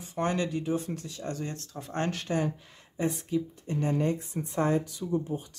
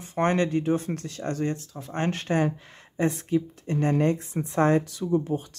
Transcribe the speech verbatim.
Freunde, die dürfen sich also jetzt darauf einstellen. Es gibt in der nächsten Zeit Zugebucht